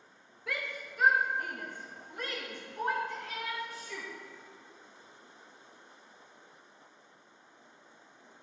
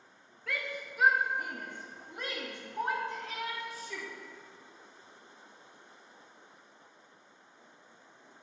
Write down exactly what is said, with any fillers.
Mister Penis, please point and shoot.